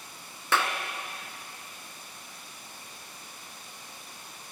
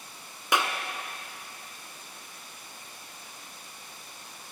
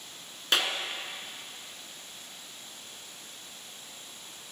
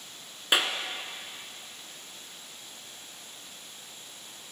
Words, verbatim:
(no speech)